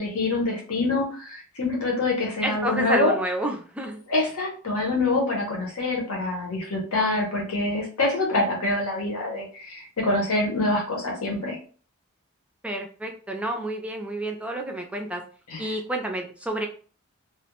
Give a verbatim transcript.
elegir un destino, siempre trato de que sea algo Escoges algo nuevo. nuevo. Exacto, algo nuevo para conocer, para disfrutar, porque de eso se trata, creo, la vida, de, de conocer nuevas cosas siempre. Perfecto, no, muy bien, muy bien todo lo que me cuentas. Y cuéntame sobre